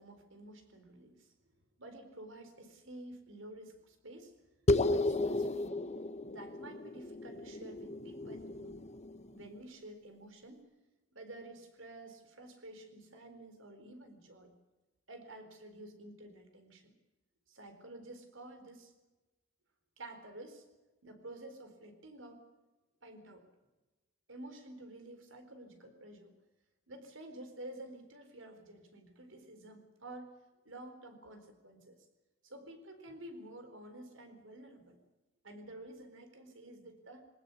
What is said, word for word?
of emotional release, but it provides a safe, low-risk space that might be difficult to share with people. When we share emotion, whether it's stress, frustration, sadness, or even joy, it helps reduce internal tension. Psychologists call this catharsis, the process of letting out pent out emotion to relieve psychological pressure. With strangers, there is a little fear of judgment, criticism, or long term consequences. So people can be more honest and vulnerable. Another reason I can say is that the